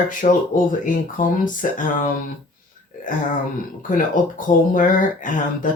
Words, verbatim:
Seksual overeenkomst um, um, kunnen opkomen um, dat